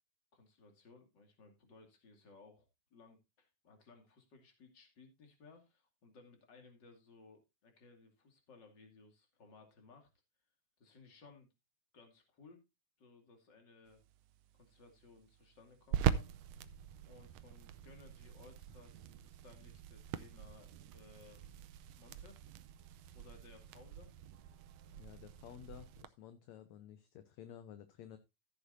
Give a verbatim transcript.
Konstellation, weil ich meine, Podolski ist ja auch lang, hat lang Fußball gespielt, spielt nicht mehr. Und dann mit einem, der so erklärte Fußballer-Videos, Formate macht. Das finde ich schon ganz cool, so dass eine Konstellation zustande kommt. Und von Gönnergy Allstars ist dann nicht der Trainer äh, Monte oder der Founder. Ja, der Founder ist Monte, aber nicht der Trainer, weil der Trainer